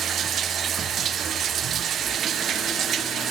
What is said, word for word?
(no speech)